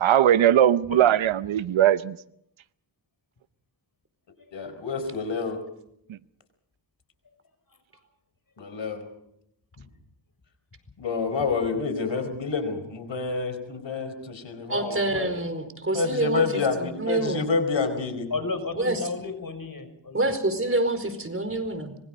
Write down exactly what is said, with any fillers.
àwẹ̀ ni ọlọ́run mú láàrin àwọn méjì báyìí nísìnyí. Yeah, West pẹ̀lẹ́ o. Pẹ̀lẹ́ o. Bọ̀ má wọ̀ rí mi ìtẹ̀ fẹ́ fi bílẹ̀ mọ̀ mo fẹ́ mo fẹ́ tún ṣe ní But um, kò sí lé one fifty fẹ́ tún ṣe fẹ́ bí àmì ni. West kò sí lé one fifty lónírù náà.